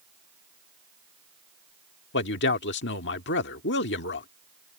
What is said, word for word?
But you doubtless know my brother, William Rugg.